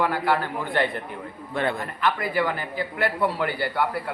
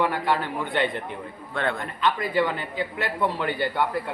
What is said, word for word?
કારણે મુરઝાઈ જતી હોય. બરાબર. અને આપણે જેવાને એક પ્લેટફોર્મ મળી જાય તો આપણે